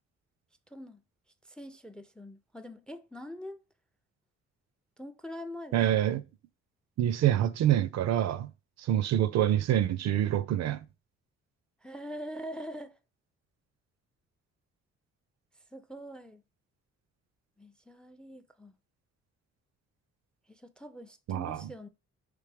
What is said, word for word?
人の、選手ですよね。あ、でも、え、何年どんくらい前ですか？えー、にせんはちねんから、その仕事はにせんじゅうろくねん。へえ、すごい。メジャーリーガー。え、じゃあ多分知ってまますあ、よね。